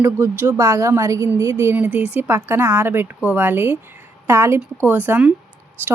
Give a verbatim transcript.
గుజ్జు బాగా మరిగింది. దీనిని తీసి పక్కన ఆరబెట్టుకోవాలి. తాలింపు కోసం